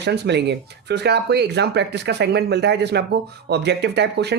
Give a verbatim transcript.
Questions मिलेंगे। फिर उसके बाद आपको ये एग्जाम प्रैक्टिस का सेगमेंट मिलता है जिसमें आपको ऑब्जेक्टिव टाइप क्वेश्चन,